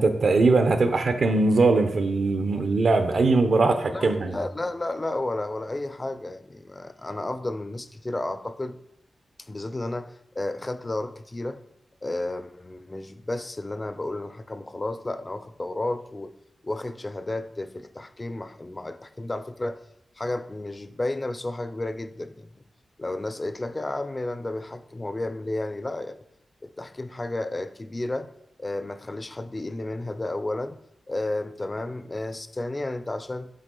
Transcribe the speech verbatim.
انت تقريبا هتبقى حاكم ظالم في اللعب، اي مباراة هتحكمها لا يعني. لا لا لا، ولا ولا اي حاجه يعني. انا افضل من ناس كتيره اعتقد، بالذات ان انا آه، خدت دورات كتيره. آه، مش بس اللي انا بقول انا حكم وخلاص، لا انا واخد دورات و- واخد شهادات في التحكيم. مع مع- التحكيم ده على فكره حاجه مش باينه، بس هو حاجه كبيره جدا يعني. لو الناس قالت لك يا عم ده ده بيحكم هو بيعمل ايه يعني، لا يعني التحكيم حاجه آه، كبيره. آه، ما تخليش حد يقل منها، ده اولا. آه، تمام. آه، ثانيا انت عشان